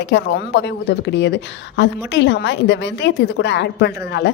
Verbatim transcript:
ரொம்பவே உதவி கிடையாது. அது மட்டும் இல்லாமல் இந்த வெந்தயத்தை இது கூட ஆட் பண்ணுறதுனால